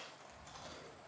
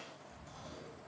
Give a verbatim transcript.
(no speech)